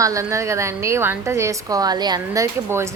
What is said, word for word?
వాళ్ళు అన్నారు కదండి వంట చేసుకోవాలి అందరికీ భోజనం